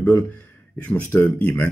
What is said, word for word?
ből, és most íme